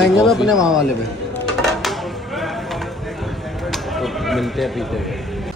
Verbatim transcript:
आएंगे तो अपने वहाँ वाले पे तो मिलते हैं पीते हैं।